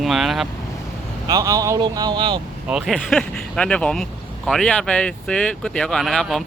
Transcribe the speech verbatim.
มานะครับเอาเอาเอาลงเอาเอาโอเคงั้นเดี๋ยวผมขออนุญาตไปซื้อก๋วยเตี๋ยวก่อนนะครับผม